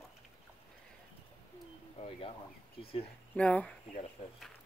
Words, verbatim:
Oh, he got one. Did you see that? No. He got a fish.